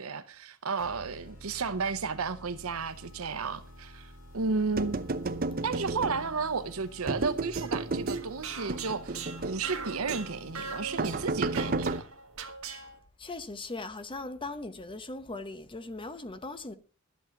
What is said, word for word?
对，呃，就上班下班回家就这样，嗯，但是后来慢慢我就觉得归属感这个东西就不是别人给你的，是你自己给你的。确实是，好像当你觉得生活里就是没有什么东西